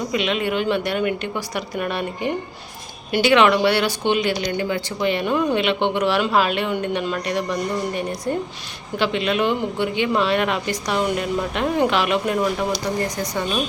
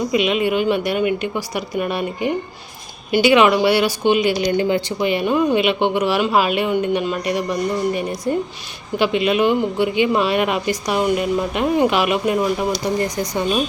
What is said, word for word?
పిల్లలు ఈరోజు మధ్యాహ్నం ఇంటికి వస్తారు తినడానికి. ఇంటికి రావడం కదా, ఈరోజు స్కూల్ లేదులేండి, మర్చిపోయాను. వీళ్ళకు గురువారం హాలిడే ఉండిందనమాట, ఏదో బంద్ ఉంది అనేసి. ఇంకా పిల్లలు ముగ్గురికి మా ఆయన రాపిస్తూ ఉండే అనమాట. ఇంకా ఆలోపు నేను వంట మొత్తం చేసేసాను.